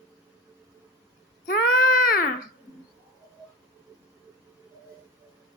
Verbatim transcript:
ท่า